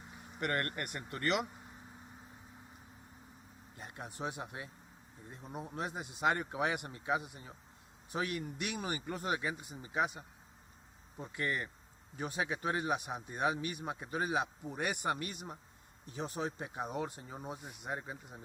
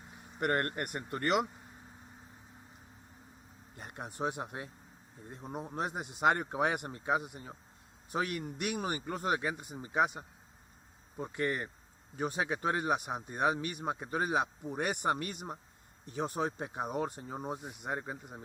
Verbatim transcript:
Pero el, el centurión le alcanzó esa fe y le dijo, no, no es necesario que vayas a mi casa, Señor. Soy indigno incluso de que entres en mi casa, porque yo sé que tú eres la santidad misma, que tú eres la pureza misma, y yo soy pecador, Señor, no es necesario que entres en mi casa.